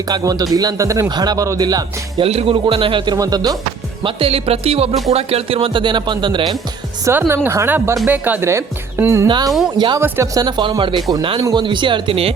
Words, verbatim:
ಆಗುವಂಥದ್ದು. ಇಲ್ಲ ಅಂತಂದರೆ ನಿಮ್ಗೆ ಹಣ ಬರೋದಿಲ್ಲ. ಎಲ್ರಿಗೂ ಕೂಡ ನಾನು ಹೇಳ್ತಿರುವಂಥದ್ದು. ಮತ್ತು ಇಲ್ಲಿ ಪ್ರತಿಯೊಬ್ಬರು ಕೂಡ ಕೇಳ್ತಿರುವಂಥದ್ದು ಏನಪ್ಪ ಅಂತಂದರೆ, ಸರ್ ನಮ್ಗೆ ಹಣ ಬರಬೇಕಾದ್ರೆ ನಾವು ಯಾವ ಸ್ಟೆಪ್ಸನ್ನು ಫಾಲೋ ಮಾಡಬೇಕು? ನಾನು ನಿಮಗೊಂದು ವಿಷಯ ಹೇಳ್ತೀನಿ.